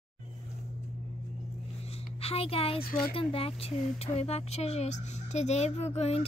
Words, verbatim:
Hi guys, welcome back to Toy Box Treasures. Today we're going